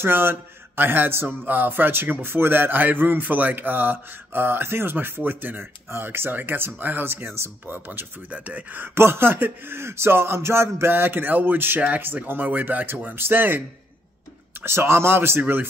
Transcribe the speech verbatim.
restaurant. I had some uh, fried chicken before that. I had room for like, uh, uh, I think it was my fourth dinner, uh, cause I got some, I was getting some, a bunch of food that day. But, so I'm driving back and Elwood Shack is like on my way back to where I'm staying. So I'm obviously really